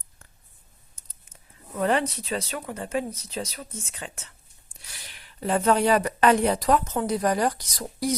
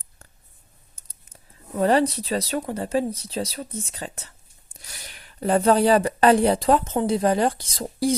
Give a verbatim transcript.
Voilà une situation qu'on appelle une situation discrète. La variable aléatoire prend des valeurs qui sont isolées.